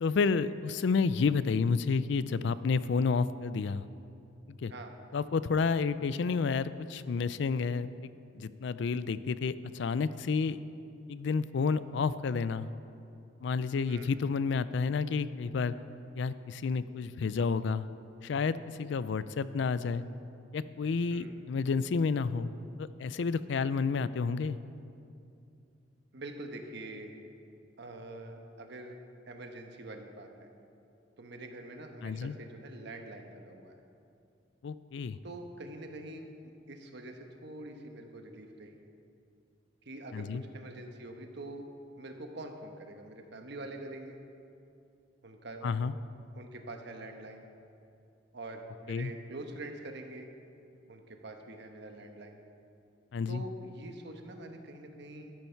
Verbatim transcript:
तो फिर उस समय ये बताइए मुझे कि जब आपने फ़ोन ऑफ कर दिया, ठीक है? हाँ। तो आपको थोड़ा इरिटेशन नहीं हुआ यार कुछ मिसिंग है, एक जितना रील देखते थे अचानक से एक दिन फ़ोन ऑफ कर देना। मान लीजिए ये भी हुँ। तो मन में आता है ना कि कई बार यार किसी ने कुछ भेजा होगा, शायद किसी का व्हाट्सएप ना आ जाए या कोई हुँ। इमरजेंसी में ना हो, तो ऐसे भी तो ख़्याल मन में आते होंगे? बिल्कुल देखिए, अ, अगर इमरजेंसी वाली बात है, तो मेरे घर में ना हाँ हमेशा जी, से जो है लैंडलाइन लगा हुआ है। ओके, तो कहीं न कहीं उम, इस वज़ह से थोड़ी-सी मेरे को रिलीफ़ रही कि हाँ अगर जी, कुछ इमरजेंसी होगी तो मेरे को कौन फ़ोन करेगा? मेरे फैमिली वाले करेंगे, उनका हाँ, हाँ, उनके पास है लैंडलाइन, और ओके, मेरे क्लोज़ फ्रेंड्स करेंगे, उनके पास भी है मेरा लैंडलाइन। हाँ तो जी, ये सोचना मैंने कहीं न कहीं